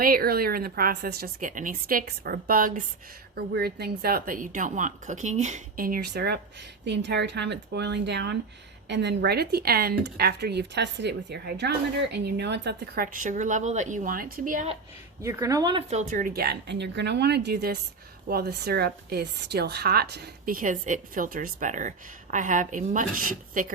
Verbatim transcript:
way earlier in the process just to get any sticks or bugs or weird things out that you don't want cooking in your syrup the entire time it's boiling down. And then right at the end, after you've tested it with your hydrometer and you know it's at the correct sugar level that you want it to be at, you're going to want to filter it again. And you're going to want to do this while the syrup is still hot because it filters better. I have a much thicker